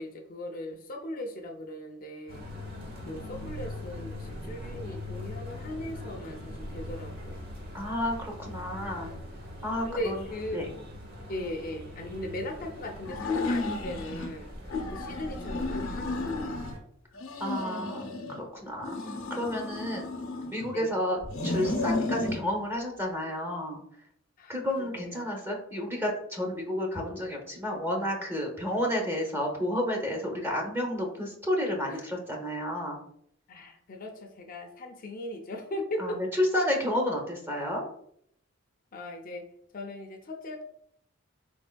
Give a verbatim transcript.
이제 그거를 서블렛이라 그러는데 그 서블렛은 집주인이 동의하는 한에서만 사실 되더라고요. 아 그렇구나. 아 근데 그거 그 네. 예예. 아니 근데 맨하탄 같은 데 사는 데는 그 시드니처럼 가능하니까. 아 그렇구나. 그러면은 미국에서 줄서기까지 경험을 하셨잖아요. 그거는 괜찮았어요? 이 우리가 저는 미국을 가본 적이 없지만 워낙 그 병원에 대해서 보험에 대해서 우리가 악명 높은 스토리를 많이 들었잖아요. 아 그렇죠. 제가 산 증인이죠. 아 네. 출산의 경험은 어땠어요? 아 이제 저는 이제 첫째